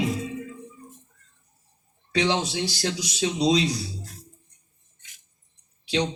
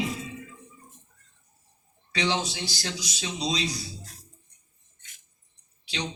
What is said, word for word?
pela ausência do seu noivo, que é o